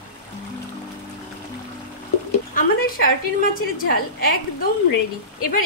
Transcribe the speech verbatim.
আমাদের সার্টিন মাছের ঝাল একদম রেডি। এবার